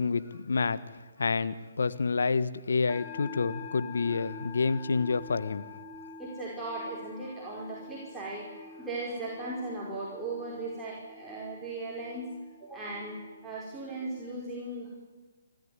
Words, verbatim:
with math, and personalized A I tutor could be a game changer for him. It's a thought, isn't it? On the flip side, there's the concern about over resi- uh, reliance and uh, students losing